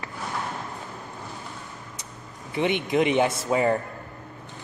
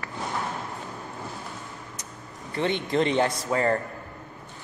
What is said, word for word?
Goody goody, I swear.